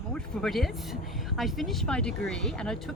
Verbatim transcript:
What it is, I finished my degree and I took